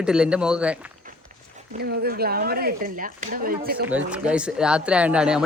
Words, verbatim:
കിട്ടില്ല എന്റെ മുഖം രാത്രി ആയതുകൊണ്ടാണ്